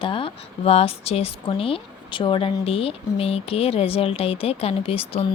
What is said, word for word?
అంతా వాష్ చేసుకొని చూడండి, మీకే రిజల్ట్ అయితే కనిపిస్తుంది.